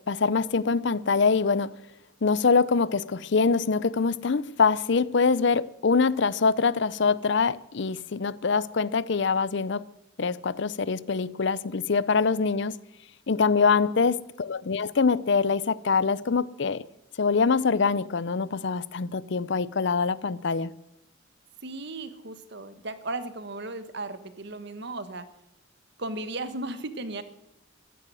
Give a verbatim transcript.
pasar más tiempo en pantalla y bueno, no solo como que escogiendo, sino que como es tan fácil, puedes ver una tras otra, tras otra, y si no te das cuenta que ya vas viendo tres, cuatro series, películas, inclusive para los niños. En cambio, antes, como tenías que meterla y sacarla, es como que se volvía más orgánico, ¿no? No pasabas tanto tiempo ahí colado a la pantalla. Sí, justo. Ya, ahora sí, como vuelvo a repetir lo mismo, o sea, convivías más y tenía